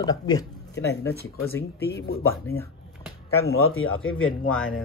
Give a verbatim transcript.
Đặc biệt cái này thì nó chỉ có dính tí bụi bẩn thôi nha. Các nó thì ở cái viền ngoài này